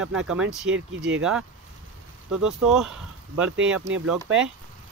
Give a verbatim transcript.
अपना comment share कीजिएगा। तो दोस्तों बढ़ते हैं अपने ब्लॉग पे।